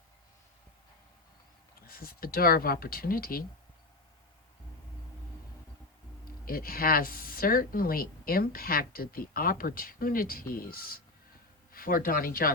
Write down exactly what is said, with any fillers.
This is the door of opportunity. It has certainly impacted the opportunities for Donnie John.